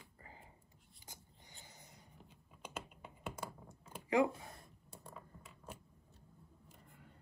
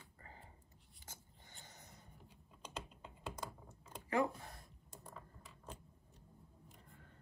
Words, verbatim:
Go.